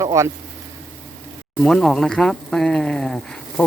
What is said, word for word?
อ่อนม้วนออกนะครับพอ